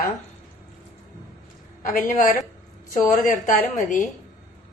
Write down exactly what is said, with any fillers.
അവലിന് പകരം ചോറ് ചേർത്താലും മതി.